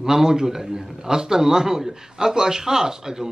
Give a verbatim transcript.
ما موجود عندنا اصلا، ما موجود. اكو اشخاص عندهم